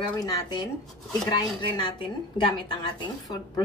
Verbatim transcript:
Gawin natin, i-grind rin natin gamit ang ating food